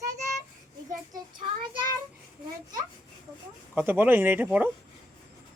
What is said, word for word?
হাজার, এগুলো হচ্ছে ছ হাজার, এগুলো হচ্ছে কত? কত বলো, ইংরেজিতে পড়ো।